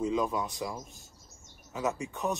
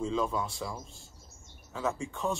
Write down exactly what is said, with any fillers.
we love ourselves, and that because